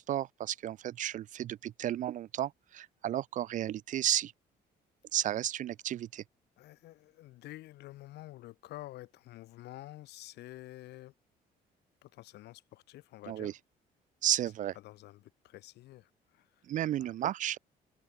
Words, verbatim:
sport parce qu'en fait, je le fais depuis tellement longtemps, alors qu'en réalité, si, ça reste une activité. Heu, dès le moment où le corps est en mouvement, c'est potentiellement sportif, on va dire. Oui, c'est C'est vrai. pas dans un but précis, heu, Même une après marche